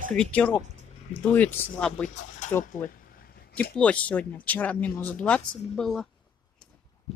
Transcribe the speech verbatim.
Ветерок дует слабый, теплый. Тепло сегодня. Вчера минус двадцать было.